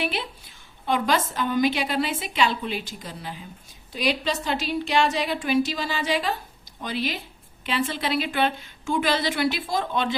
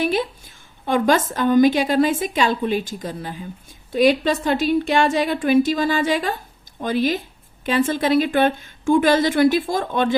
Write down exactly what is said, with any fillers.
देंगे और बस अब हमें क्या करना है, इसे कैलकुलेट ही करना है। तो एट प्लस थर्टीन क्या आ जाएगा, ट्वेंटी वन आ जाएगा और ये कैंसिल करेंगे, twelve to twelve twenty four और